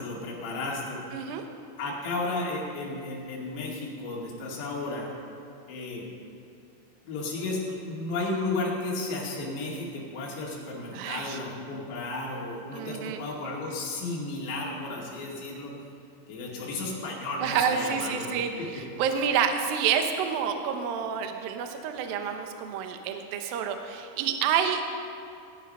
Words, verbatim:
lo preparaste. Uh-huh. Acá ahora en, en, en México, donde estás ahora, eh, lo sigues, no hay un lugar que se asemeje, que puedas ir al supermercado a comprar, o no te has topado por algo similar, por así decirlo, que diga chorizo español. No sé, sí, sí, sí. Pues mira, sí, es como, como nosotros le llamamos como el, el tesoro. Y hay